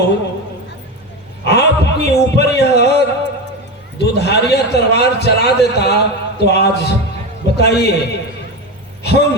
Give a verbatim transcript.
आपके ऊपर यह दुधारिया तलवार चला देता तो आज बताइए हम